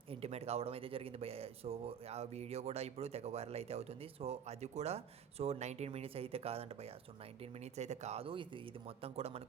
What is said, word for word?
Intimate కావడం అయితే జరిగింది భయ్య. సో ఆ వీడియో కూడా ఇప్పుడు తెగ వైరల్ అయితే అవుతుంది. సో అది కూడా సో నైన్టీన్ మినిట్స్ అయితే కాదంట భయ్య. సో నైన్టీన్ మినిట్స్ అయితే కాదు, ఇది ఇది మొత్తం కూడా మనకు